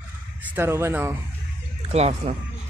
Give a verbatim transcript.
Старовина. Класно.